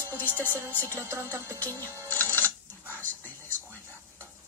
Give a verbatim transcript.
pudiste hacer un ciclotrón tan pequeño? Paz, ve a la escuela.